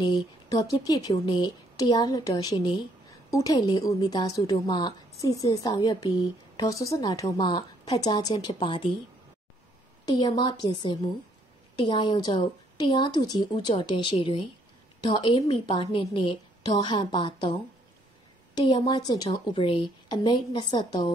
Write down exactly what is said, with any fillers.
နေတော်ပြစ်ပြစ်ဖြိုနဲ့တရားလွှတ်တော်ရှင်နေဦးထိန်လေးဦးမိသားစုတို့မှစီစဉ်ဆောင်ရွက်ပြီးဒေါ်စုစနာထုံးမှဖတ်ကြားခြင်းဖြစ်ပါသည်တရားမပြင်ဆင်မှုတရားရုံးချုပ်တရားသူကြီးဦးကျော်တင်ရှိတွင်ဒေါ်အေးမိပါနှစ်နှစ်ဒေါ်ဟန်ပါသုံးတရားမကျင့်ထုံးဥပဒေအမိန့်နှစ်ဆယ့်သုံး